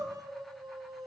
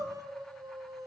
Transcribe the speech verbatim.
(no speech)